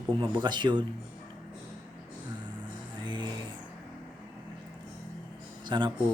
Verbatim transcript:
pumabakasyon. Uh, eh, sana po